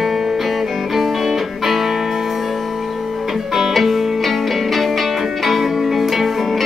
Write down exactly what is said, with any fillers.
(no speech)